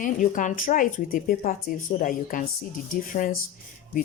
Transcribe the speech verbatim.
And you can try it with a paper tape so that you can see the difference between